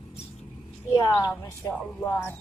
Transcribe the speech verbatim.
Ya, Masya Allah.